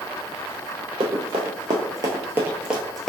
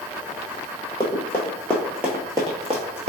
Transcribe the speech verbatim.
(no speech)